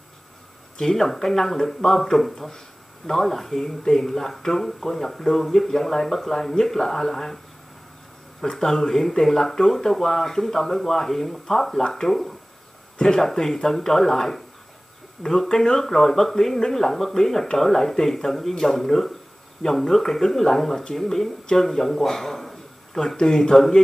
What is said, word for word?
chỉ là một cái năng lực bao trùm thôi. Đó là hiện tiền lạc trú của nhập lưu nhất dẫn lai bất lai, nhất là A-la-hán. Rồi từ hiện tiền lạc trú tới qua chúng ta mới qua hiện pháp lạc trú. Thế là tùy thuận trở lại. Được cái nước rồi bất biến, đứng lặng bất biến là trở lại tùy thuận với dòng nước. Dòng nước thì đứng lặng mà chuyển biến, chân giận hòa. Rồi tùy thuận với